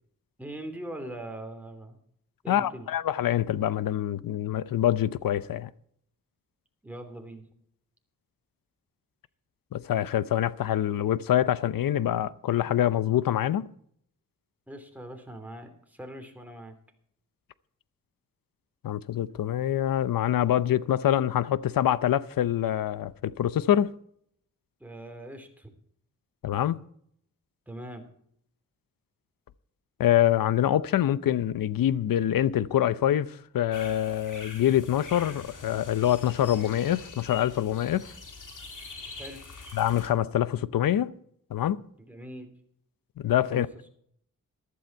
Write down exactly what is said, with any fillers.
اي ام دي ولا اه انتل؟ خلينا نروح على انتل بقى ما دام البادجت كويسه يعني. يلا بينا. بس هي خلال ثواني افتح الويب سايت عشان ايه نبقى كل حاجه مظبوطه معانا. قشطة يا باشا، انا معاك، سرش وانا معاك. خمسة ستمية معانا بادجت مثلا هنحط سبعة آلاف في ال في البروسيسور. آه، قشطة. تمام. تمام. آه عندنا اوبشن ممكن نجيب الانتل كور اي خمسة آه جيل اتناشر آه اللي هو اتناشر اربعمية اف اتناشر الف واربعمية اف. حلو. ده عامل خمسة آلاف وستمية. تمام. جميل. ده في